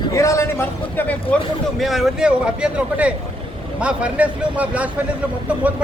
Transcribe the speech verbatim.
తీరాలని మనస్ఫూర్తిగా మేము కోరుకుంటూ మేము ఎవరిని అభ్యర్థులు ఒకటే మా ఫర్నెస్లు మా బ్లాస్ట్ ఫర్నెస్లు మొత్తం